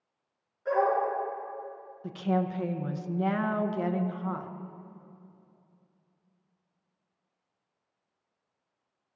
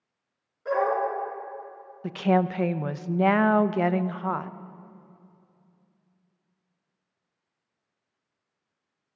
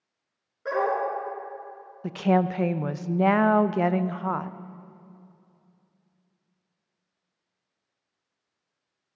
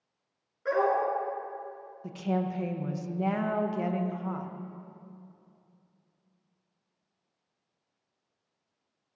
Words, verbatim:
The campaign was now getting hot.